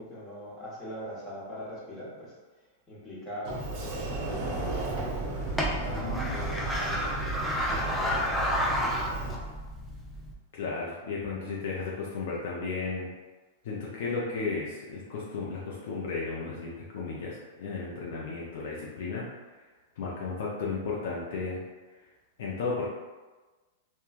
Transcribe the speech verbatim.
que uno hace la brazada para respirar, pues implica... Claro, y de pronto si te dejas acostumbrar también, siento que lo que es el costum- la costumbre, digamos así, entre comillas, el entrenamiento, la disciplina, marca un factor importante en todo,